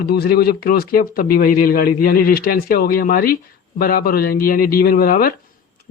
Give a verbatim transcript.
दूसरे को जब क्रॉस किया तब भी वही रेलगाड़ी थी, यानी डिस्टेंस क्या हो गई हमारी बराबर हो जाएंगी, यानी डी वन बराबर